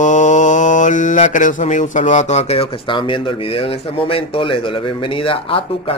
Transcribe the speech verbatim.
Hola queridos amigos, un saludo a todos aquellos que estaban viendo el video en este momento. Les doy la bienvenida a tu canal.